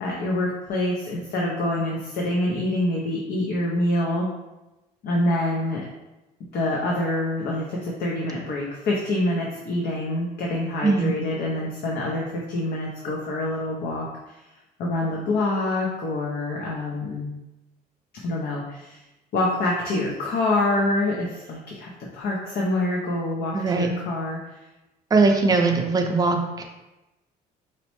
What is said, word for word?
at your workplace instead of going and sitting and eating, maybe eat your meal and then the other, like if it's a thirty minute break, fifteen minutes eating, getting Mhm. hydrated, and then spend the other fifteen minutes go for a little walk around the block or um, I don't know, walk back to your car. If like you have to park somewhere, go walk to your Right. car. Or like, you know, like like walk